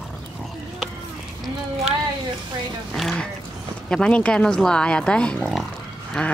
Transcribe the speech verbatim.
Why are you afraid of her? Ja mä niinkään злая, да?